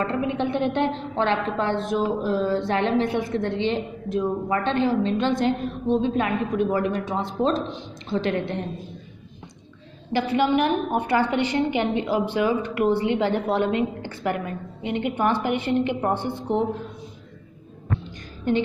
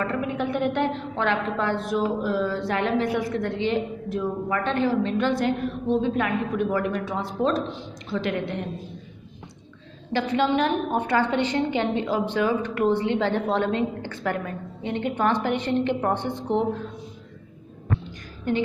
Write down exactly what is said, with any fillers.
Water में निकलते रहता है और आपके पास जो जाइलम वेसल्स के ज़रिए जो वाटर है और मिनरल्स हैं वो भी प्लांट की पूरी बॉडी में ट्रांसपोर्ट होते रहते हैं। The phenomenon of transpiration can be observed closely by the following experiment, यानी कि ट्रांसपिरेशन के प्रोसेस को